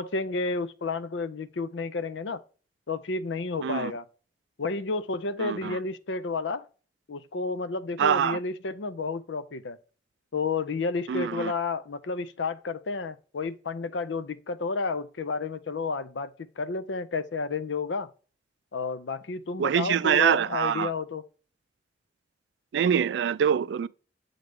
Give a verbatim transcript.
सोचेंगे, उस प्लान को एग्जीक्यूट नहीं करेंगे ना, तो फिर नहीं हो पाएगा। वही जो सोचे थे रियल इस्टेट वाला, उसको मतलब देखो रियल इस्टेट में बहुत प्रॉफिट है, तो रियल इस्टेट वाला मतलब स्टार्ट करते हैं। वही फंड का जो दिक्कत हो रहा है उसके बारे में चलो आज बातचीत कर लेते हैं, कैसे अरेंज होगा। और बाकी तुम वही चीज ना यार, आइडिया हो तो। नहीं नहीं देखो